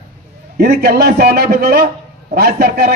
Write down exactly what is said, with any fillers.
ಇದಕ್ಕೆಲ್ಲ ಸೌಲಭ್ಯಗಳು ರಾಜ್ಯ ಸರ್ಕಾರ